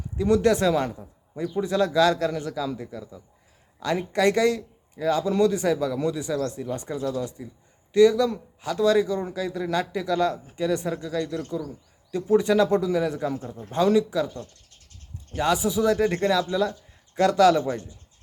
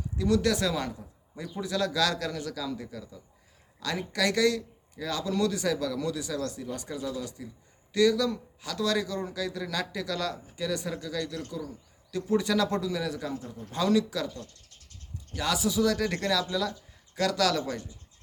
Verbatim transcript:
ती मुद्द्यासह मांडतात, म्हणजे पुढच्याला गार करण्याचं काम ते करतात. आणि काही काही आपण मोदी साहेब बघा, मोदी साहेब असतील, भास्कर जाधव असतील, ते एकदम हातवारी करून काहीतरी नाट्यकला केल्यासारखं काहीतरी करून ते पुढच्यांना पटवून देण्याचं काम करतात, भावनिक करतात. असं सुद्धा त्या ठिकाणी आपल्याला करता आलं पाहिजे.